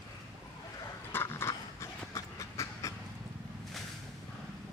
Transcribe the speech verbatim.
(no speech)